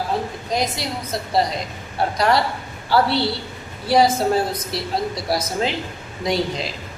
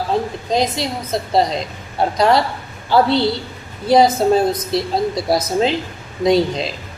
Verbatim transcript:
अंत कैसे हो सकता है, अर्थात अभी यह समय उसके अंत का समय नहीं है।